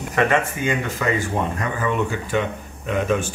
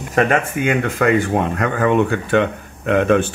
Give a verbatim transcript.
So that's the end of phase one. Have, have a look at uh, uh, those